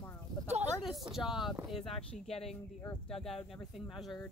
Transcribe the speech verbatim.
tomorrow. But the hardest job is actually getting the earth dug out and everything measured